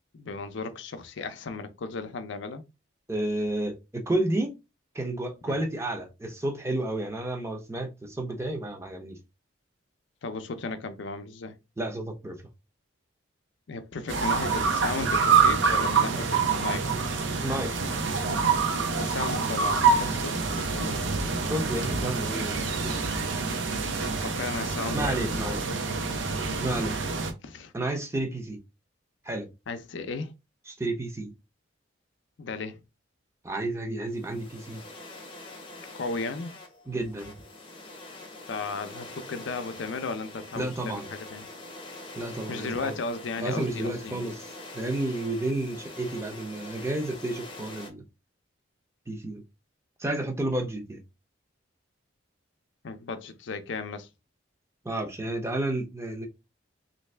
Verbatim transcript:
بمنظورك الشخصي احسن من الكودز اللي احنا بنعملها؟ آه، الكل دي كان مم. كواليتي اعلى، الصوت حلو قوي يعني. انا لما سمعت الصوت بتاعي ما ما عجبنيش. طب وصوتي انا كان بيبقى عامل ازاي؟ لا صوتك بيرفع. هي بيرفكت من ناحية الساوند افكت ولا من ناحية المايك؟ نايس. الساوند طبعا. صوت يعني صوت جميل. حرفيا ما الساوند. عليك ما عليك ما عليك. انا عايز اشتري بي سي حلو. عايز ايه؟ اشتري بي سي. ده ليه؟ عايز عايز يبقى عندي بي سي قوي يعني؟ جدا. انت هتفك ده وتعمله ولا انت لا هتحاول طبعا، تعمل حاجة تانية؟ لا طبعا مش عايز دلوقتي قصدي، يعني اصلا مش قصدي دلوقتي قصدي خالص. فاهمني، ميزان شقتي بعد ما اجهز ابتدي اشوف حوار البي سي. بس عايز احط له بادجت يعني. بادجت زي كام مثلا؟ ما اعرفش يعني. تعالى ن- ن-